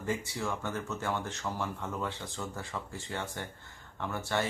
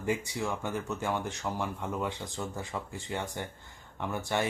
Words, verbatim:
দেখছিও আপনাদের প্রতি আমাদের সম্মান, ভালোবাসা, শ্রদ্ধা সব কিছুই আছে। আমরা চাই